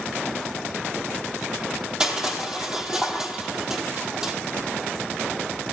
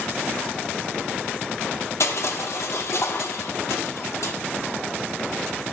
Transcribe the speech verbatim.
(no speech)